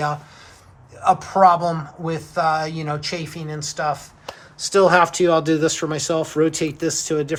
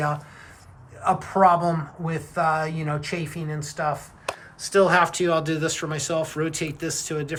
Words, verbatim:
uh, a problem with, uh, you know, chafing and stuff. Still have to, I'll do this for myself, rotate this to a different